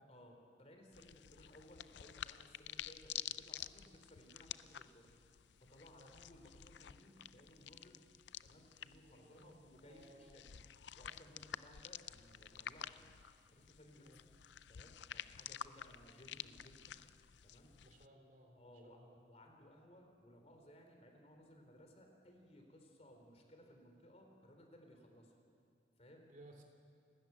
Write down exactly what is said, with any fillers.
اه بلاقي ناس سايقين الطريق اول اول ما انا السلم جاي بتطلع السلم بتكسر رجليهم عشان تاخد الدور. فطلع على اول مشروع جديد لقيته مناظر تمام في خرزانه وجاي في وشي واصلا من البتاع ده يعني طلعت عرفت سلم الناس تمام حاجه كده فيري انترستنج تمام. ما شاء الله ما اه شاء وع- الله. وعنده قهوه ولا مؤاخذه يعني بعيد ان هو ناظر المدرسه اي قصه او مشكله في المنطقه الراجل ده اللي بيخلصها فاهم. يا